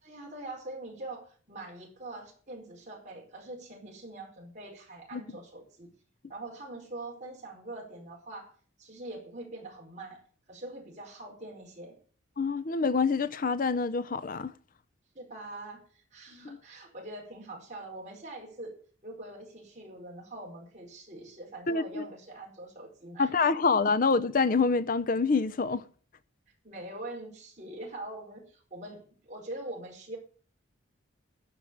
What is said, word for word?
对呀，对呀，所以你就买一个电子设备，可是前提是你要准备一台安卓手机。然后他们说分享热点的话，其实也不会变得很慢，可是会比较耗电一些，啊，那没关系，就插在那就好啦。是吧？我觉得挺好笑的。我们下一次如果有一起去游轮的话，我们可以试一试。反正我用的是安卓手机嘛。啊，太好了，那我就在你后面当跟屁虫。没问题。好，我们我们我觉得我们需